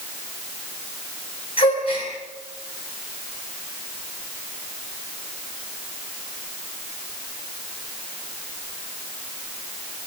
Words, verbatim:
(no speech)